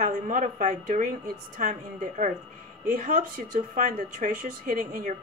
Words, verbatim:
modified during its time in the earth. It helps you to find the treasures hidden in your